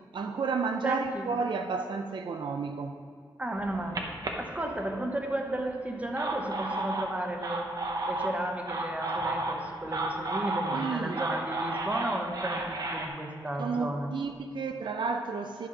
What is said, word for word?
Ancora mangiare Senti, fuori è abbastanza economico. ah, meno male. Ascolta, per quanto riguarda l'artigianato, si possono trovare le, le ceramiche, le azulejos, quelle cose lì, le- nella zona Sì, di Lisbona o non sono tipiche di questa sono zona? tipiche, tra l'altro, se